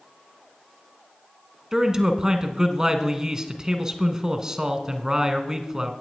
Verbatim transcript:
Stir into a pint of good lively yeast a table spoonful of salt, and rye or wheat flour.